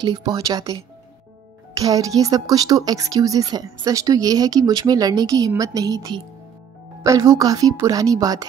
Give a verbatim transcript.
तकलीफ़ पहुंचाते। खैर, ये सब कुछ तो एक्सक्यूजेस हैं। सच तो ये है कि मुझ में लड़ने की हिम्मत नहीं थी, पर वो काफ़ी पुरानी बात